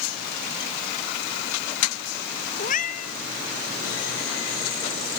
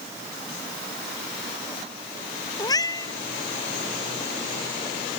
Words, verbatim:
(no speech)